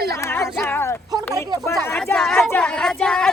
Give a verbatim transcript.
आजा आजा आजा आजा आजा